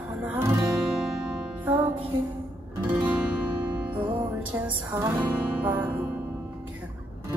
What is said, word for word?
나 여기 놀진 사람게